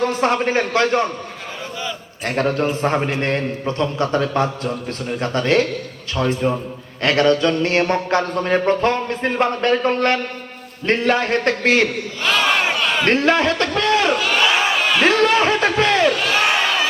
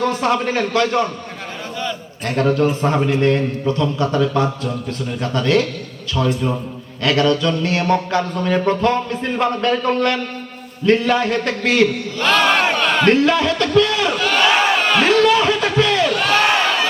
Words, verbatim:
জন সাহাবী নিলেন কয়জন? এগারো জন সাহাবী নিলেন। প্রথম কাতারে পাঁচ জন, পিছনের কাতারে ছয় জন। এগারো জন নিয়ে মক্কার জমিনে প্রথম মিছিল বের করলেন। লিল্লাহি তাকবীর, লিল্লাহি তাকবীর, লিল্লাহি তাকবীর।